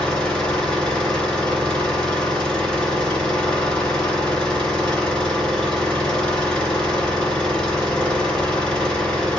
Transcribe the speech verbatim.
(no speech)